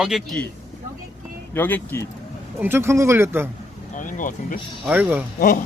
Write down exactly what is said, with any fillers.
여객기. 여객기. 여객기. 엄청 큰 거 걸렸다. 아닌 것 같은데? 아이고. 어.